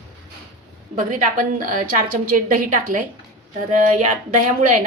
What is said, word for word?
बघरीत आपण चार चमचे दही टाकलं आहे. तर या दह्यामुळे आहे ना